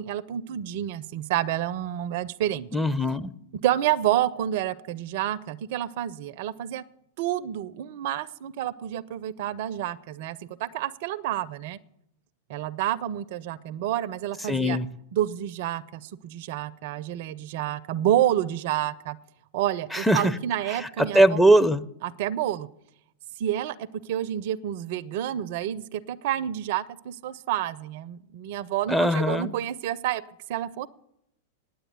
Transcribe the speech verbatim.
ela é pontudinha, assim, sabe, ela é um é diferente. Uhum. Então a minha avó, quando era época de jaca, que que ela fazia? Ela fazia tudo, o máximo que ela podia aproveitar das jacas, né, sem contar que as que ela dava, né. Ela dava muita jaca embora, mas ela fazia Sim. doce de jaca, suco de jaca, geleia de jaca, bolo de jaca. Olha, eu falo que na época minha Até avó bolo? até bolo. Se ela é porque hoje em dia com os veganos aí, diz que até carne de jaca as pessoas fazem, eh, minha avó não chegou não Aham. conheceu essa época, que se ela for